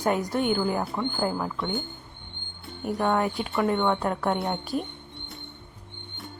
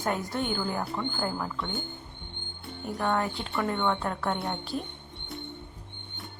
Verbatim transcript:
ಸೈಜ್ದು ಈರುಳ್ಳಿ ಹಾಕ್ಕೊಂಡು ಫ್ರೈ ಮಾಡ್ಕೊಳ್ಳಿ. ಈಗ ಹೆಚ್ಚಿಟ್ಕೊಂಡಿರುವ ತರಕಾರಿ ಹಾಕಿ